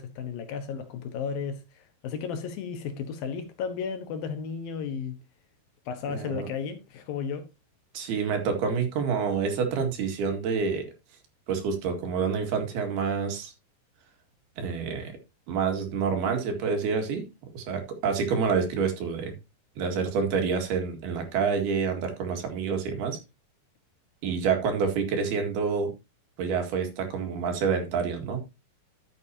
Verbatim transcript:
están en la casa, en los computadores. Así que no sé si, si es que tú saliste también cuando eras niño y pasabas en la Claro. calle, como yo. Sí, me tocó a mí como esa transición de, pues justo como de una infancia más, eh, más normal, se puede decir así. O sea, co- así como la describes tú, de, de hacer tonterías en, en la calle, andar con los amigos y demás. Y ya cuando fui creciendo, pues ya fue esta como más sedentario, ¿no?